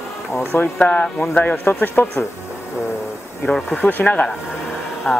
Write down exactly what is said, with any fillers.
そういった問題を一つ一ついろいろ工夫しながら